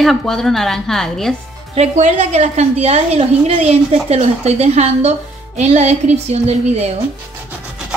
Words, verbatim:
a cuatro naranjas agrias. Recuerda que las cantidades y los ingredientes te los estoy dejando en la descripción del video.